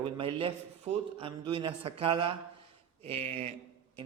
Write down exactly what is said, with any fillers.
With my left foot, I'm doing a sacada uh, in